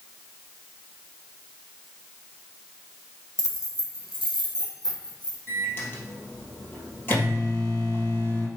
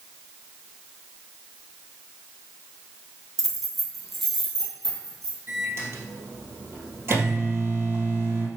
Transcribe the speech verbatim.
(no speech)